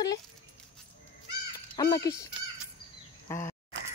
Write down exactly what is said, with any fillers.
Amma kiss.